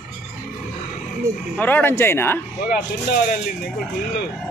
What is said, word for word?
road अंचैना